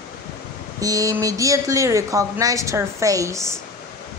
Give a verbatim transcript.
He immediately recognized her face.